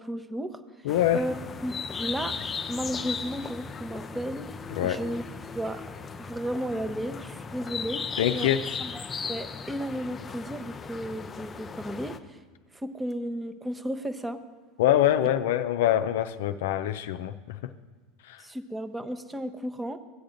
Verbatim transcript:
Toujours. Ouais. Euh, là, malheureusement, je m'appelle. Ouais. Je dois vraiment y aller. Je suis désolée. T'inquiète. Ça fait énormément de plaisir de te, de te parler. Il faut qu'on qu'on se refait ça. Ouais, ouais, ouais, ouais. On va, on va se reparler sûrement. Super. Ben, on se tient au courant.